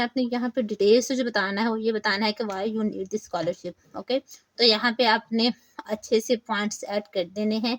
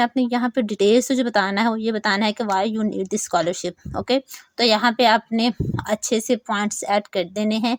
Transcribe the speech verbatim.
आपने यहाँ पे डिटेल्स से जो बताना है वो ये बताना है कि why you need this scholarship. Okay, तो यहाँ पे आपने अच्छे से पॉइंट्स ऐड कर देने हैं